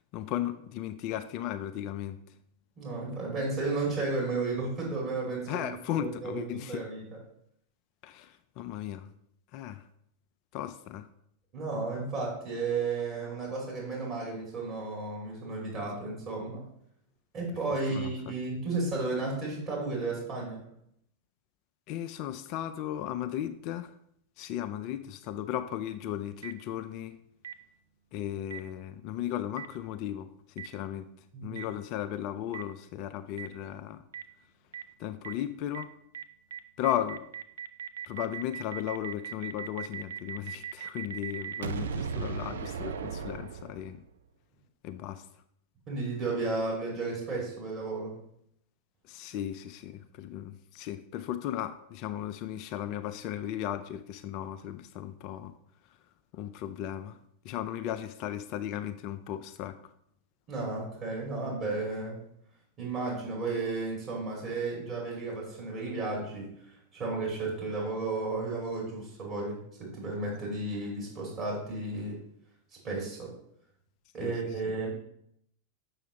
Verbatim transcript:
Non puoi dimenticarti mai praticamente. No, infa- pensa, io non c'ero e me lo ricordo, però penso Eh, che appunto, sia per quindi, tutta la vita. mamma mia, eh, tosta, eh? No, infatti è una cosa che meno male mi sono, mi sono evitato, insomma. E No, no, infatti. poi tu sei stato in altre città pure della Spagna? E sono stato a Madrid, sì, a Madrid, sono stato però pochi giorni, tre giorni, e non mi ricordo manco il motivo, sinceramente. Non mi ricordo se era per lavoro, se era per eh, tempo libero, però probabilmente era per lavoro perché non ricordo quasi niente di Madrid, quindi probabilmente sono stato là giusto per consulenza e, e basta. Quindi ti trovi a viaggiare spesso per lavoro? Sì, sì, sì, per, sì, per fortuna diciamo si unisce alla mia passione per i viaggi perché sennò sarebbe stato un po' un problema. Diciamo non mi piace stare staticamente in un posto, ecco. No, ok, no, vabbè, immagino, poi insomma, se già avevi la passione per i viaggi, diciamo che hai scelto il lavoro, il lavoro giusto poi, se ti permette di, di spostarti spesso. Sì, sì, sì. E,